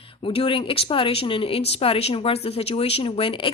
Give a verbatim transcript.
During expiration and inspiration, what's the situation when